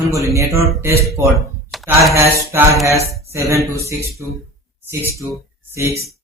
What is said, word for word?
বলি network test code star hash star hash seven two six two six two six